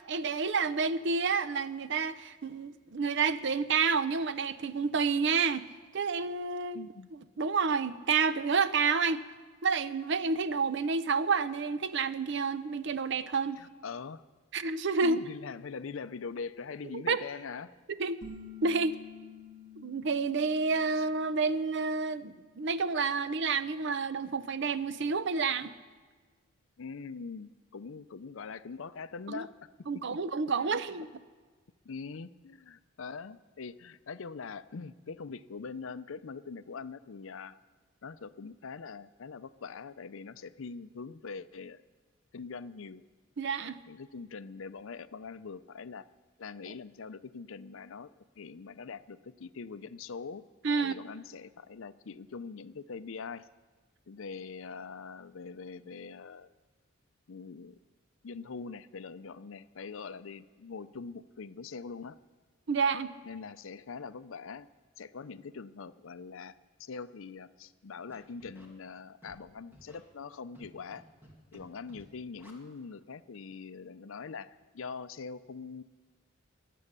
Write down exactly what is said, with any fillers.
Em để ý là bên kia là người ta người ta tuyển cao, nhưng mà đẹp thì cũng tùy nha. Chứ em đúng rồi, cao chủ yếu là cao anh. Với lại với em thấy đồ bên đây xấu quá nên em thích làm bên kia hơn, bên kia đồ đẹp hơn. Ờ. Đi làm hay là đi làm vì đồ đẹp rồi hay đi diễn thời trang hả? Đi thì đi uh, bên uh, nói chung là đi làm nhưng mà đồng phục phải đẹp một xíu mới làm. Ừ, cũng cũng gọi là cũng có cá tính đó. Cũng cũng cũng cũng ấy. Ừ. Đó. Thì nói chung là cái công việc của bên uh, trade marketing này của anh đó thì uh, nó sẽ cũng khá là khá là vất vả, tại vì nó sẽ thiên hướng về, về kinh doanh nhiều. Dạ. Những cái chương trình để bọn anh, bọn anh vừa phải là là nghĩ làm sao được cái chương trình mà nó thực hiện mà nó đạt được cái chỉ tiêu về doanh số. Ừ. Thì bọn anh sẽ phải là chịu chung những cái K P I về uh, về về về uh, doanh thu này, về lợi nhuận này, phải gọi là đi ngồi chung một thuyền với sale luôn á. Dạ. Nên là sẽ khá là vất vả. Sẽ có những cái trường hợp gọi là sale thì uh, bảo là chương trình uh, à bọn anh setup nó không hiệu quả, thì bọn anh nhiều khi những người khác thì nói là do sale không